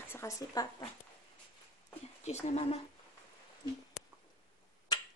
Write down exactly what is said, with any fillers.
Saka si Papa. Cheers na, Mama.